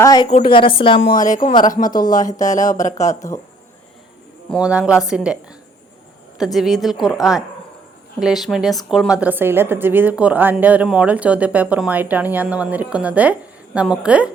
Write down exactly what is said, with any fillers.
Hi കൂട്ടുകാർ, അസ്സലാമു അലൈക്കും വറഹ്മത്തുള്ളാഹി തആല വബറകാതുഹു. മൂന്നാം ക്ലാസ്സിൻ്റെ തജ്വീദുൽ ഖുർആൻ ഇംഗ്ലീഷ് മീഡിയം സ്കൂൾ മദ്രസയിലെ തജ്വീദുൽ ഖുർആൻ്റെ ഒരു മോഡൽ ചോദ്യപേപ്പറുമായിട്ടാണ് ഞാൻ ഇന്ന് വന്നിരിക്കുന്നത്. നമുക്ക്